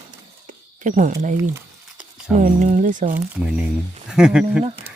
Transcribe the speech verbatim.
จักหมื่นอะไรวินหมื่นหนึ่งหรือสองหมื่นหนึ่งหมื่นหนึ่งเนาะ